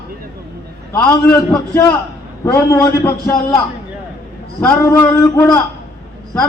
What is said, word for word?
ಕಾಂಗ್ರೆಸ್ ಪಕ್ಷ ಕೋಮುವಾದಿ ಪಕ್ಷ ಅಲ್ಲ. ಸರ್ವರಿಗೂ ಕೂಡ